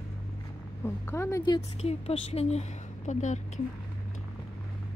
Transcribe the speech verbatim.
Вулканы детские пошли, подарки.